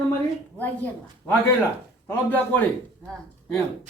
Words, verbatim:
તમારી વાઘેલા વાઘેલા તળબજા કોળી હા એમ